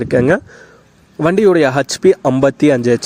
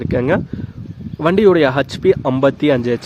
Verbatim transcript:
இருக்கேங்க. வண்டியுடைய ஹெச்பி ஐம்பத்தி அஞ்சு ஹெச்